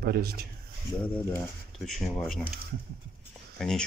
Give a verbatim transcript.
порезать. Да-да-да, это очень важно. Они еще